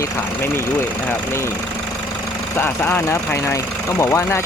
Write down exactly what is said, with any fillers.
ที่ขายไม่มียุ่ยนะครับนี่สะอาดสะอาดนะภายในต้องบอกว่าน่า